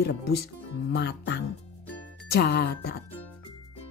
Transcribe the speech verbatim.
rebus matang. Catat.